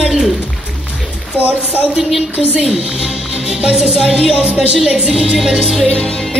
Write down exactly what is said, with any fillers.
Medal for South Indian cuisine by Society of Special Executive Magistrate